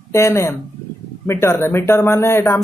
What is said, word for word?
ten M metre रे metre माने एटा